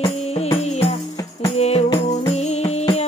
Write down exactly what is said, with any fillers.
(no speech)